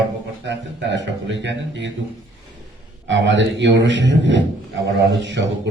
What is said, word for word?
কর্মকর্তা আছেন তারা সকলেই জানেন, যেহেতু আমাদের ইউরো সাহেব আবার অনুজ সহ